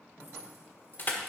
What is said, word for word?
(no speech)